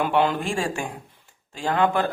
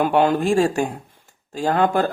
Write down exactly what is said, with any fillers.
Compound भी देते हैं। तो यहाँ पर